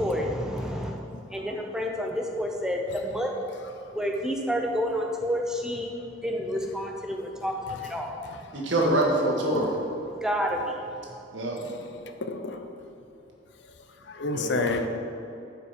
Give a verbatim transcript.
Discord. And then her friends on Discord said the month where he started going on tour, she didn't respond to them or talk to them at all. He killed her right before tour. Gotta be. Yeah. Insane.